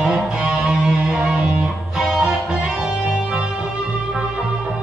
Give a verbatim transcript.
(no speech)